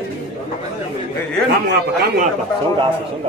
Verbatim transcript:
Kamu hapa, kamu hapa. Songa hapa, songa.